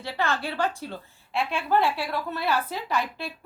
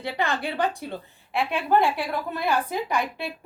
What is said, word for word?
যেটা আগের বার ছিল, এক একবার এক এক রকমের আসে, টাইপটা একটু